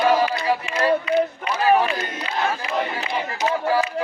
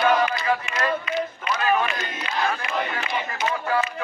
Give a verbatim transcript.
অনেক অনেক